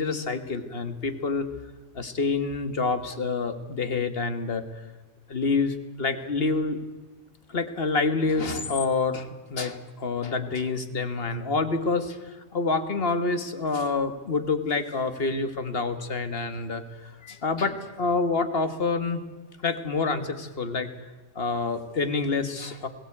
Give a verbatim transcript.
It's a cycle, and people uh, stay in jobs uh, they hate and uh, leave like live like a live lives or like or that drains them, and all because uh, walking always uh, would look like a failure from the outside, and uh, uh, but uh, what often like more unsuccessful, like uh, earning less uh,